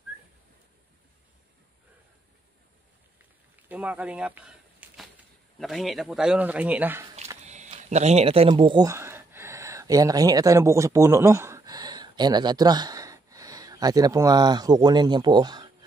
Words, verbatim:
Yung mga kalingap, nakahingi na po tayo, no? Nakahingi na. Nakahingi na tayo ng buko. Ayan, nakahingi na tayo ng buko sa puno, no? Ayan, at ito na. Atin na pong uh, kukunin. Yan po, oh.